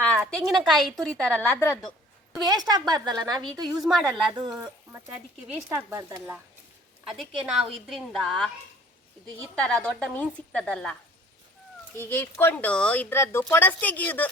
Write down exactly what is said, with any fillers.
ತೆಂಗಿನಕಾಯಿ ತುರಿತಾರಲ್ಲ ಅದರದ್ದು ವೇಸ್ಟ್ ಆಗಬಾರ್ದಲ್ಲ, ನಾವೀಗ ಯೂಸ್ ಮಾಡಲ್ಲ ಅದು, ಮತ್ತೆ ಅದಕ್ಕೆ ವೇಸ್ಟ್ ಆಗಬಾರ್ದಲ್ಲ, ಅದಕ್ಕೆ ನಾವು ಇದರಿಂದ ಇದು ಈ ಥರ ದೊಡ್ಡ ಮೀನು ಸಿಗ್ತದಲ್ಲ, ಹೀಗೆ ಇಟ್ಕೊಂಡು ಇದ್ರದ್ದು ಪೊಡಸ್ ತೆಗಿಯೋದು.